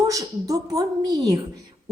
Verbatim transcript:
Хто ж допоміг